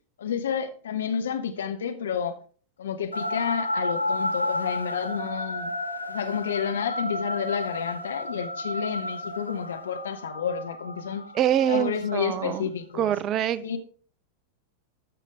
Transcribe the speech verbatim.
O sea, esa también usan picante, pero como que pica a lo tonto. O sea, en verdad no. O sea, como que de la nada te empieza a arder la garganta y el chile en México como que aporta sabor. O sea, como que son sabores muy Eso, específicos. correcto. Y